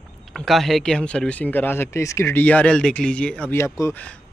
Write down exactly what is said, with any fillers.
का है कि हम सर्विसिंग करा सकते हैं। इसकी डी आर एल देख लीजिए, अभी आपको